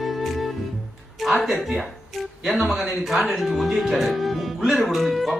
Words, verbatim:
ಆತ್ಯತ್ಯ ಎನ್ನ ಮಗ ನೀನು ಕಾಂಡಡಿಗೆ ಒದಿಯುತ್ತಾರೆ ಕುಳ್ಳರೆ ಬಿಡೋದು